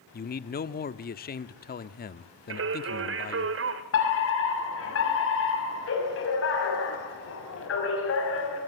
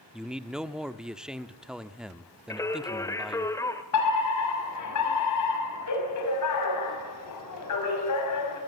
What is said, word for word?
You need no more be ashamed of telling him than of thinking him by your...